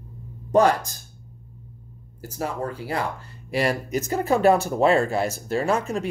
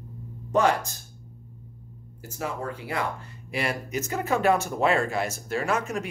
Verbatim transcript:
but it's not working out. And it's going to come down to the wire, guys. They're not going to be